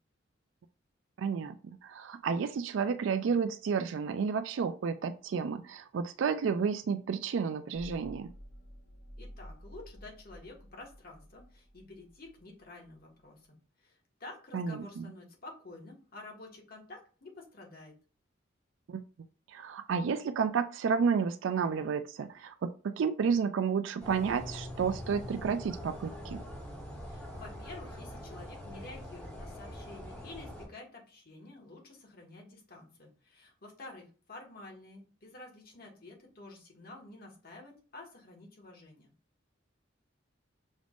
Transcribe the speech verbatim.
Понятно. А если человек реагирует сдержанно или вообще уходит от темы, вот стоит ли выяснить причину напряжения? Итак, лучше дать человеку пространство и перейти к нейтральным вопросам. Так разговор Понятно. становится спокойным, а рабочий контакт не пострадает. Мгм. А если контакт все равно не восстанавливается, вот по каким признакам лучше понять, что стоит прекратить попытки? Во-первых, если человек не реагирует на сообщения или избегает общения, лучше сохранять дистанцию. Во-вторых, формальные, безразличные ответы тоже сигнал не настаивать, а сохранить уважение.